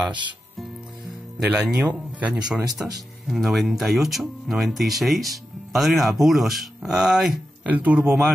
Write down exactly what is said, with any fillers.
del año... ¿Qué años son estas? noventa y ocho, noventa y seis... Padre en apuros. ¡Ay! El Turboman.